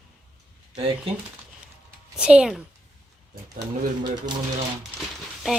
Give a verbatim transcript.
Packing ചെയ്യണം. തന്നെ വരുമ്പോഴേക്കും